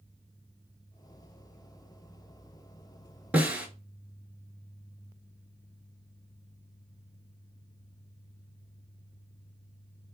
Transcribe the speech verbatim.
(no speech)